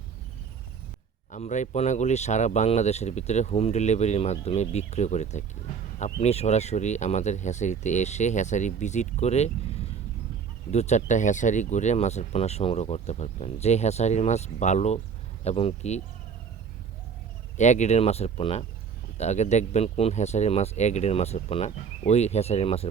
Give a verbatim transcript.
আমরা এই পোনাগুলি সারা বাংলাদেশের ভিতরে হোম ডেলিভারির মাধ্যমে বিক্রয় করে থাকি। আপনি সরাসরি আমাদের হ্যাচারিতে এসে হ্যাচারি ভিজিট করে দু চারটা হ্যাচারি ঘুরে মাছের পোনা সংগ্রহ করতে পারবেন। যে হ্যাচারির মাছ ভালো এবং কি এ গ্রেডের মাছের পোনা, আগে দেখবেন কোন হ্যাচারির মাছ এ গ্রেডের মাছের পোনা, ওই হ্যাচারির মাছের